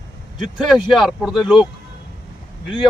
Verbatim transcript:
ਜਿੱਥੇ ਹੁਸ਼ਿਆਰਪੁਰ ਦੇ ਲੋਕ ਜਿਹੜੀ